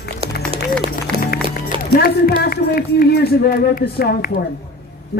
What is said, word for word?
Nelson passed away a few years ago. I wrote this song for him.